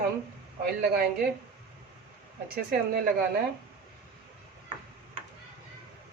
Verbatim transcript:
हम ऑयल लगाएंगे। अच्छे से हमने लगाना है।